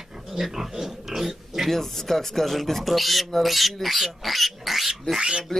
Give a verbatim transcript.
без, как скажем, беспроблемно родились, без проблем.